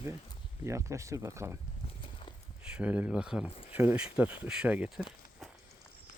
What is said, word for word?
Bir yaklaştır bakalım. Şöyle bir bakalım. Şöyle ışıkta tut, ışığa getir.